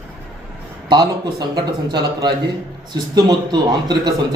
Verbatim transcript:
ತಾಲೂಕು ಸಂಘಟ ಸಂಚಾಲಕರಾಗಿ ಶಿಸ್ತು ಮತ್ತು ಆಂತರಿಕ ಸಂಚಾಲಕ